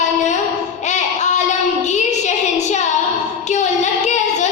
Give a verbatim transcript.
ए आलमगीर शहंशाह क्यों लगे